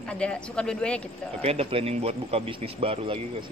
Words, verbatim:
ada suka dua-duanya gitu. Tapi ada planning buat buka bisnis baru lagi nggak sih?